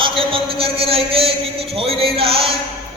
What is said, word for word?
आंखें बंद करके रहेंगे कि कुछ हो ही नहीं रहा है।